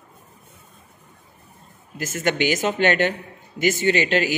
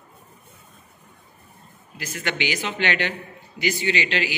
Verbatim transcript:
This is the base of ladder. This ureter